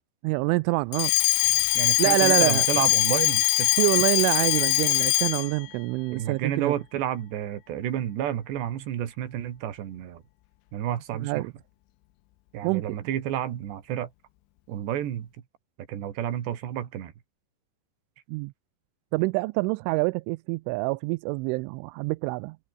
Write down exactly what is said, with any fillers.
هي اونلاين طبعا اه. يعني لا سمعت لا ان لا انت لما لا تلعب اونلاين في تدفع. اونلاين، لا عادي مجاني، لعبتها انا اونلاين كان من سنتين المجاني كده. دوت تلعب آه، تقريبا، لا أنا بتكلم عن الموسم ده، سمعت ان انت عشان آه، من واحد صاحبي مش اسمه، عارف. يعني لما ممكن. تيجي تلعب مع فرق اونلاين تدفع. لكن لو تلعب انت وصاحبك تمام. مم. طب انت اكتر نسخه عجبتك ايه في فيفا او في بيس قصدي يعني، او حبيت تلعبها؟